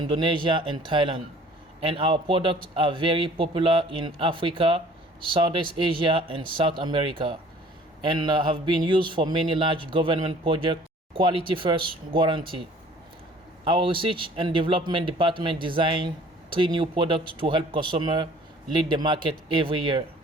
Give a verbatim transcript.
Indonesia and Thailand, and our products are very popular in Africa, Southeast Asia and South America, and uh, have been used for many large government projects. Quality first guarantee. Our research and development department designed three new products to help customers lead the market every year.